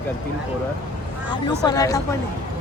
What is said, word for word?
करतील पोरं. आलू पराठा पण आहे.